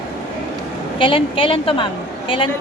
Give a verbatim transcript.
Kailan, kailan to, ma'am? Kailan?